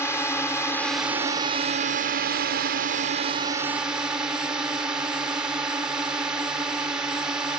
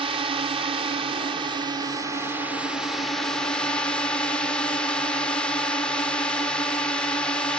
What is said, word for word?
(no speech)